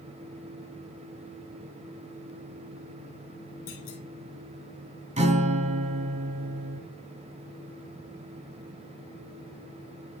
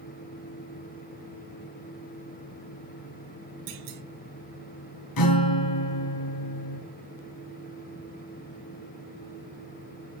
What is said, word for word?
(no speech)